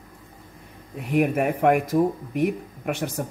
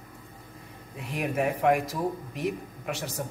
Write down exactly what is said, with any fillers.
here the F I two beep pressure supply